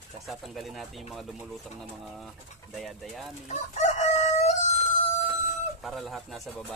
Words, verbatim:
Tapos tatanggalin natin yung mga lumulutang na mga daya-dayami para lahat nasa baba.